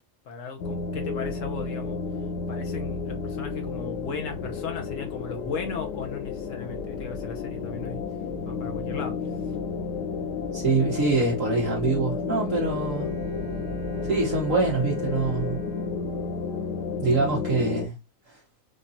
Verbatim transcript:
Para, ¿qué te parece a vos, digamos? ¿Parecen los personajes como buenas personas? ¿Serían como los buenos o no necesariamente? Viste que a veces la serie también va para cualquier lado. Sí, sí, es por ahí es ambiguo. No, pero sí, son buenos, viste, no. Digamos que